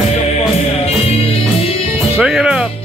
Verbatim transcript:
Sing it up.